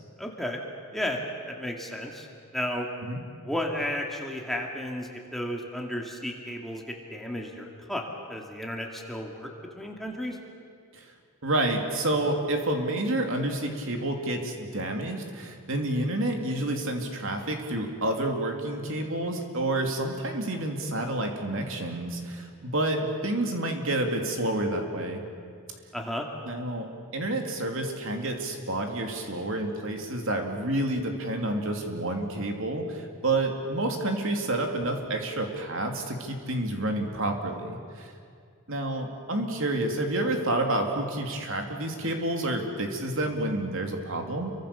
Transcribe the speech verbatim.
Okay. Yeah, that makes sense. Now, what actually happens if those undersea cables get damaged or cut? Does the internet still work between countries? Right. So if a major undersea cable gets damaged, then the internet usually sends traffic through other working cables or sometimes even satellite connections. But things might get a bit slower that way. Uh huh. Now, internet service can get spotty or slower in places that really depend on just one cable, but most countries set up enough extra paths to keep things running properly. Now, I'm curious, have you ever thought about who keeps track of these cables or fixes them when there's a problem?